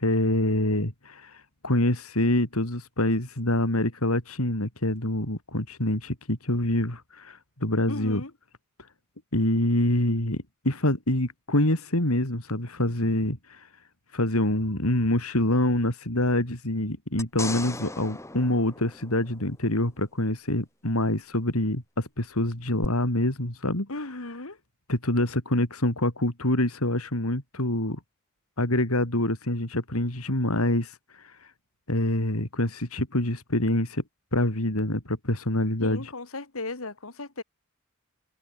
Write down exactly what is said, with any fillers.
é, conhecer todos os países da América Latina, que é do continente aqui que eu vivo, do Brasil. Uhum. E, e, fa- e conhecer mesmo, sabe? Fazer, fazer um, um mochilão nas cidades e, e pelo menos al- uma ou outra cidade do interior para conhecer mais sobre as pessoas de lá mesmo, sabe? Uhum. Ter toda essa conexão com a cultura, isso eu acho muito agregador, assim, a gente aprende demais é, com esse tipo de experiência para a vida, né? Para a Sim, personalidade. com certeza, com certeza.